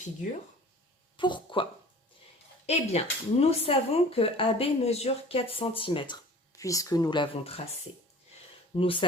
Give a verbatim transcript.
figure. Pourquoi? Eh bien, nous savons que A B mesure quatre centimètres, puisque nous l'avons tracé. Nous savons